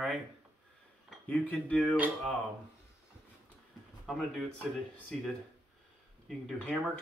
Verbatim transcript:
right? You can do, um, I'm gonna do it seated. seated. You can do hammer